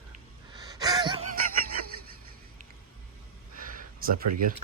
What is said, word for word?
Is that pretty good?